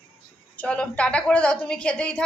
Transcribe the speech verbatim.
চলো টাটা করে দাও, তুমি খেতেই থাকো।